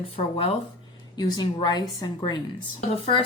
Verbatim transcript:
for wealth using rice and grains. So the first